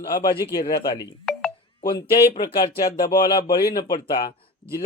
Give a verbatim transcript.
आबाजी करण्यात आली. कोणत्याही प्रकारच्या दबावाला बळी न पडता जिल्हा